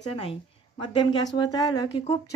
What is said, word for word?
नाही. मध्यम गॅसवर तळलं की खूप